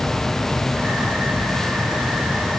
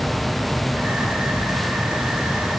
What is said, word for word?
(no speech)